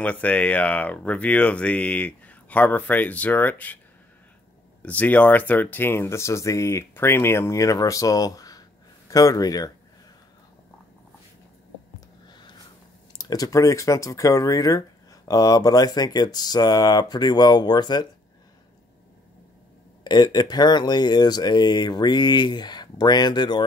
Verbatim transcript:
with a uh, review of the Harbor Freight Zurich Z R thirteen. This is the premium universal code reader. It's a pretty expensive code reader, uh, but I think it's uh, pretty well worth it. It apparently is a rebranded or